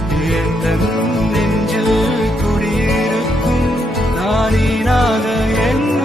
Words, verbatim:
நெஞ்சில் குடியிருக்கும் நானீனாக என்